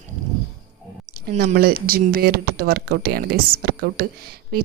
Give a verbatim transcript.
നമ്മൾ gym wear ഇട്ടിട്ട് workout ചെയ്യാണ് ഗൈസ്. വർക്കൗട്ട്